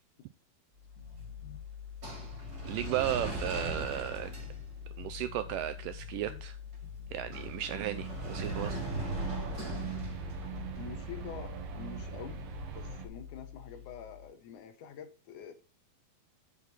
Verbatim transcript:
ليك بقى في موسيقى ككلاسيكيات، يعني مش اغاني، موسيقى بس. موسيقى مش قوي، بس ممكن اسمع حاجات بقى قديمه، يعني في حاجات